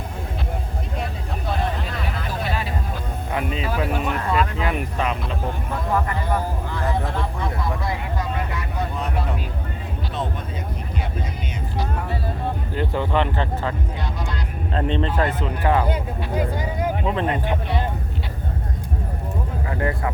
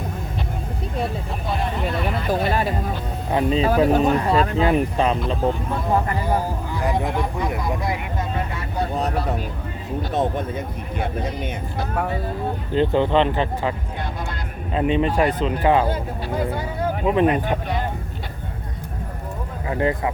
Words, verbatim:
อันนี้เป็นเฮ็ดงานตามระบบการระบบผู้ใหญ่ว่าว่ามันต้องศูนย์เก่าก็เลยยังขี้เกียจเลยยังแม่เดี๋ยวโสธรคักๆอันนี้ไม่ใช่ศูนย์เก้าว่ามันยังขับอันนี้ขับ